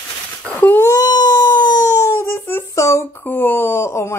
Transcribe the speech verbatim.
Cool! This is so cool. Oh my